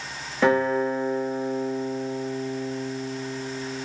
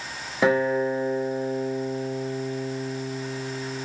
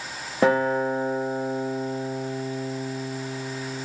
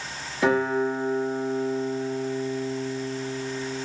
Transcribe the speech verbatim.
(no speech)